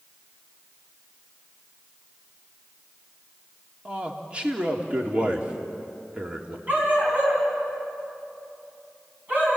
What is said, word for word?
Ah, uh, cheer up, good wife, Eric.